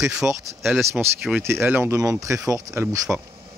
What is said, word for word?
très forte. Elle, elle se met en sécurité. Elle est en demande très forte. Elle bouge pas.